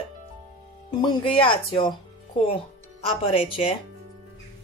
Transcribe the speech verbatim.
mângâiați-o cu apă rece.